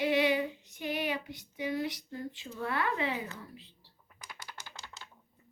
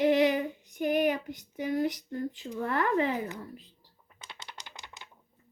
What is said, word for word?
e, şeye yapıştırmıştım çubuğa, böyle olmuştu.